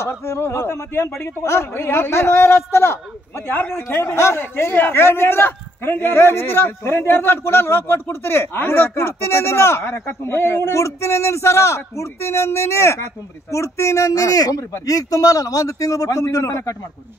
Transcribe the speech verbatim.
ಮತ್ತೆ ಮತ್ತೆ ಏನ್ ಬಡಿಗೆ ತಗೋತಾರ ಹಚ್ಚತಲ್ಲ ಮತ್ತೆ ಯಾರು ಕೊಟ್ಟು ಕೊಡ್ತೀರಿ ಕೊಡ್ತೀನಿ ಅಂದಿನ ಕೊಡ್ತೀನಿ ಅಂದಿನಿ ಸರ ಕೊಡ್ತೀನಿ ಅಂದಿನಿ ಕೊಡ್ತೀನಿ ಅಂದಿನಿ ಈಗ ತುಂಬಲ್ಲ ಒಂದ್ ತಿಂಗಳು ಬಿಟ್ಟು ತುಂಬ್ತೀನಿ ಕಟ್ ಮಾಡ್ಕೊಡಿ